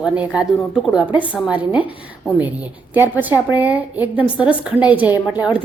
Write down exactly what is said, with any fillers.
અને એક આદુનો ટુકડો આપણે સમારીને ઉમેરીએ. ત્યાર પછી આપણે એકદમ સરસ ખંડાઈ જાય એમ એટલે અડધી